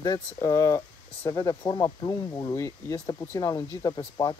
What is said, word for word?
Vedeți, se vede forma plumbului, este puțin alungită pe spate.